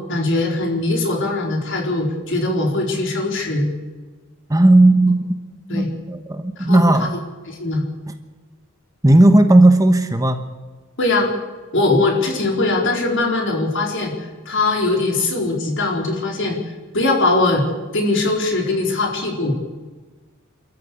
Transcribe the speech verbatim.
感觉很理所当然的态度，觉得我会去收拾，嗯，对，然后就超级不那开心的。您应该会帮他收拾吗？会呀，我我之前会啊，但是慢慢的我发现他有点肆无忌惮，我就发现不要把我给你收拾，给你擦屁股，